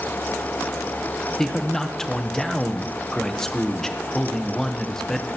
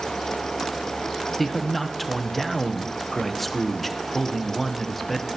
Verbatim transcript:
"They are not torn down," cried Scrooge, holding one at his bed